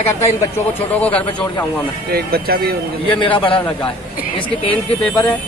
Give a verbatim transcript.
करता है इन बच्चों को, छोटों को घर पे छोड़ के आऊंगा मैं। तो एक बच्चा भी, ये मेरा बड़ा लड़का है, इसके टेंथ के पेपर है।